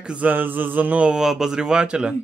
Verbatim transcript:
За, за, за нового обозревателя.